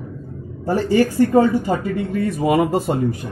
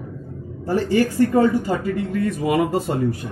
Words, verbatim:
তাহলে x equal to thirty degree is one of the solution.